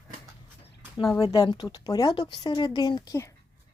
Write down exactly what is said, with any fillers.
Наведемо тут порядок всерединки.